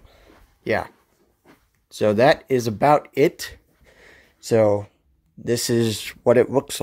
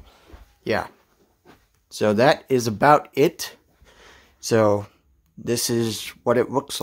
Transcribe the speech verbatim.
yeah. So that is about it. So this is what it looks like.